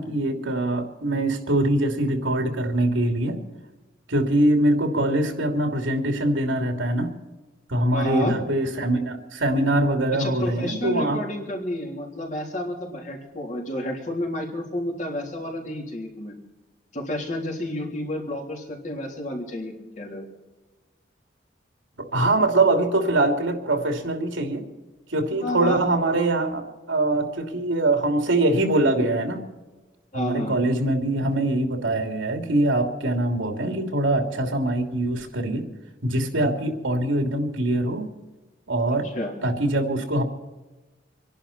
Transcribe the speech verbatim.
कि एक अ, मैं स्टोरी जैसी रिकॉर्ड करने के लिए, क्योंकि मेरे को कॉलेज पे अपना प्रेजेंटेशन देना रहता है ना। तो हाँ हमारे इधर हाँ। पे सेमिनार सेमिनार वगैरह अच्छा, हो रहे हैं तो प्रोफेशनल वहाँ। रिकॉर्डिंग करनी है, मतलब ऐसा, मतलब हेडफोन जो हेडफोन में माइक्रोफोन होता है वैसा वाला नहीं चाहिए तुम्हें? प्रोफेशनल जैसे यूट्यूबर ब्लॉगर्स करते हैं वैसे वाली चाहिए तुम कह रहे हो? हाँ मतलब अभी तो फिलहाल के लिए प्रोफेशनली चाहिए, क्योंकि हाँ थोड़ा हाँ हमारे यहाँ अ, क्योंकि हमसे यही बोला गया है ना। हाँ हमारे हाँ कॉलेज में भी हमें यही बताया गया है कि आप क्या नाम बोलते हैं कि थोड़ा अच्छा सा माइक यूज़ करिए जिसपे आपकी ऑडियो एकदम क्लियर हो। और अच्छा ताकि जब उसको हम